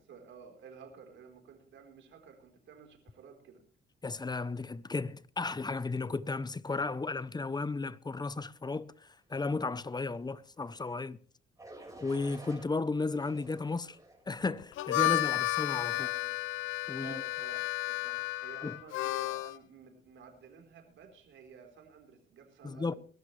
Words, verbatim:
اه الهاكر لما كنت بتعمل، مش هاكر، كنت بتعمل شفرات كده. يا سلام، دي كانت بجد احلى حاجه في الدنيا. كنت امسك ورقه وقلم كده واملى كراسه شفرات. لا لا، متعه مش طبيعيه والله، متعه مش طبيعيه. وكنت برضو منزل عندي جاتا مصر. كانت هي نازله بعد الثوره على طول. اه اه افتكرتها، هي اصلا هي م- معدلينها بباتش، هي سان اندريس، جت سان اندريس. وبالظبط